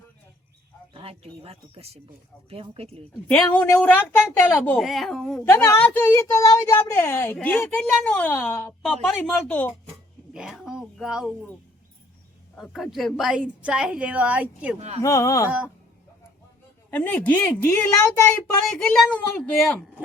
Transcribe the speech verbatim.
ભેહું ને એવું રાખતા ને પેલા બહુ તમે આ છો ઈ તો લાવી દે આપણે ઘી કેટલાનો પરી મળતો ભેહું ગાવું કચે બાઈ ચાય લેવા આચ્યું હા હા એમને ઘી ઘી લાવતા ઈ પરી કેટલાનું મળતું એમ